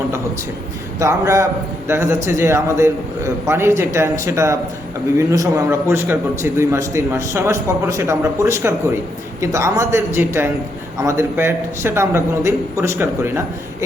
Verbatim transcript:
হচ্ছে। তো আমরা দেখা যাচ্ছে যে আমাদের পানির যে ট্যাঙ্ক সেটা বিভিন্ন সময় আমরা পরিষ্কার করছি, দুই মাস তিন মাস ছয় মাস পর পর সেটা আমরা পরিষ্কার করি, কিন্তু আমাদের যে ট্যাঙ্ক আমাদের প্যাড সেটা আমরা কোনোদিন পরিষ্কার করি না।